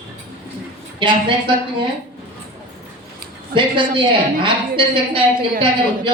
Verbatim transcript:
क्या सेक सकती है? सेक सकती है, हाथ से सेकना है, चिमटा का उपयोग